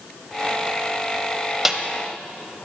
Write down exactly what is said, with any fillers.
(no speech)